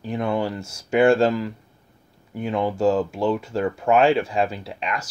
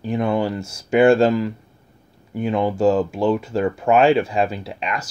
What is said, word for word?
you know, and spare them, you know, the blow to their pride of having to ask